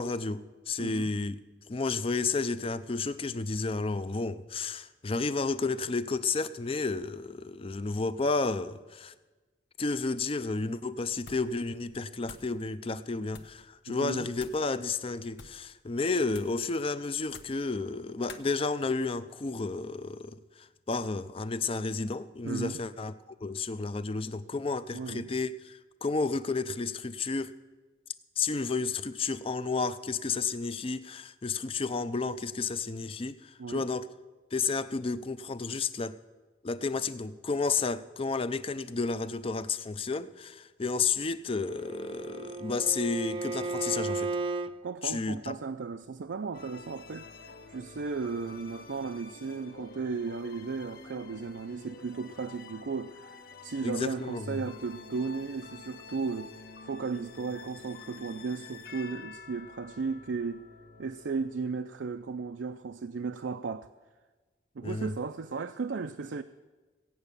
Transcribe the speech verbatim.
radio. C'est, pour moi, je voyais ça, j'étais un peu choqué. Je me disais, alors, bon, j'arrive à reconnaître les codes, certes, mais euh, je ne vois pas euh, que veut dire une opacité ou bien une hyperclarté ou bien une clarté ou bien, tu vois, Mhm. j'arrivais pas à distinguer. Mais euh, au fur et à mesure que, euh, bah, déjà, on a eu un cours euh, par euh, un médecin résident. Il nous a fait Mhm. un cours euh, sur la radiologie, donc comment Ouais. interpréter, comment reconnaître les structures. Si on voit une structure en noir, qu'est-ce que ça signifie? Une structure en blanc, qu'est-ce que ça signifie? Tu vois, Ouais. donc, t'essaies un peu de comprendre juste la, la thématique, donc comment ça, comment la mécanique de la radiothorax fonctionne. Et ensuite, euh, bah, c'est que de l'apprentissage, en fait. Je comprends, je Tu comprends, c'est intéressant, c'est vraiment intéressant. Après, tu sais, euh, maintenant la médecine, quand tu es arrivé après la deuxième année, c'est plutôt pratique. Du coup, si j'avais un Exactement. conseil à te donner, c'est surtout euh, focalise-toi et concentre-toi bien sur tout ce qui est pratique et essaye d'y mettre, euh, comme on dit en français, d'y mettre la patte. Du coup, c'est Mhm. ça, c'est ça. Est-ce que tu as une spécialité?